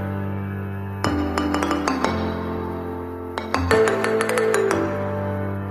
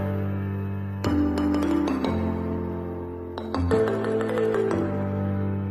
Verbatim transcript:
(no speech)